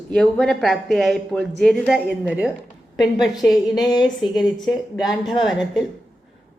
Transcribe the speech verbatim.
യൗവനപ്രാപ്തിയായപ്പോൾ ജരിത എന്നൊരു പെൺപക്ഷിയെ ഇണയെ സ്വീകരിച്ച് ഗാന്ധർവ വനത്തിൽ